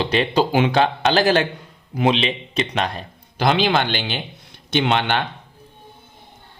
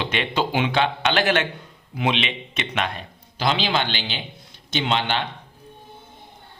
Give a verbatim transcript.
होते तो उनका अलग अलग मूल्य कितना है। तो हम ये मान लेंगे कि माना